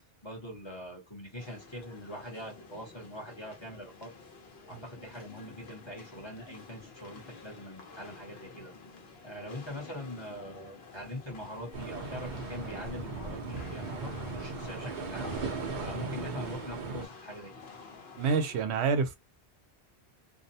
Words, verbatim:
برضه الكوميونيكيشن سكيلز، ان الواحد يعرف يتواصل، ان الواحد يعرف يعمل علاقات. اعتقد دي حاجه مهمه جدا في اي شغلانه، اي كانت شغلانتك لازم تتعلم حاجات زي كده. آه، لو انت مثلا آه، اتعلمت المهارات دي، او تعرف مكان بيعلم المهارات دي، يعني مهارات الشخصيه بشكل عام، آه، ممكن ان احنا نروح ناخد كورس في حاجه زي كده. ماشي، انا عارف.